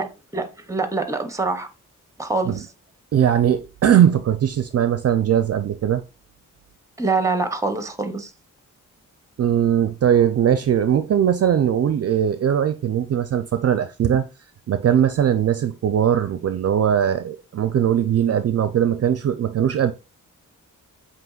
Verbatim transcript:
لا لا لا لا بصراحة خالص. يعني مفكرتيش تسمعي مثلا جاز قبل كده؟ لا لا لا خالص خالص. مم، طيب ماشي، ممكن مثلا نقول ايه إيه رأيك ان انت مثلا الفترة الأخيرة مكان مثلا الناس الكبار واللي هو ممكن نقول الجيل القديم او كده ما كانش ما كانوش